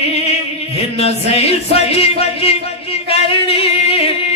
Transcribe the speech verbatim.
हिन ज़ईफ़ जी करणी